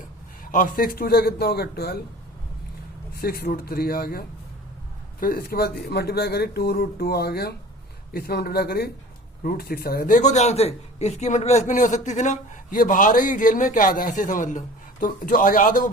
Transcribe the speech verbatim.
अब six to जा कितना होगा ट्वेल्व, सिक्स रूट थ्री आ गया। फिर इसके बाद मल्टीप्लाई करिए टू रूट टू आ गया, इसमें मल्टीप्लाई करिए रूट सिक्स आ गया। देखो ध्यान से, इसकी मल्टीप्लाई इसमें नहीं हो सकती थी ना, ये बाहर है, जेल में क्या आता है ऐसे समझ लो। तो जो आजाद है वो